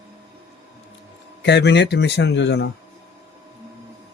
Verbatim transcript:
cabinet mission Yojana